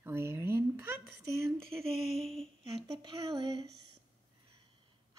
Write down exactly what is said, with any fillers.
We're in Potsdam today at the palace.